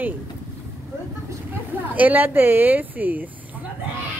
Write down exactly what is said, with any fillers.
Ele é desses.